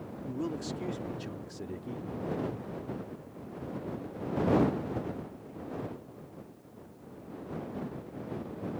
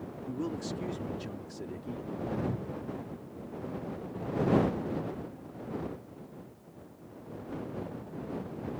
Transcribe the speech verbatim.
You will excuse me, Chunk Siddiqui.